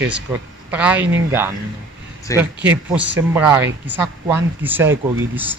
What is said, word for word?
Tra in inganno, sì. Perché può sembrare chissà quanti secoli di storia